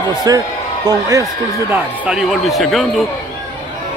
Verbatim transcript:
Você com exclusividade. Está ali o ônibus chegando.